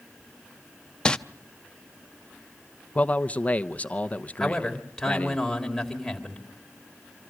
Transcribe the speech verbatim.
Twelve hours delay was all that was granted. However, time went on and nothing happened.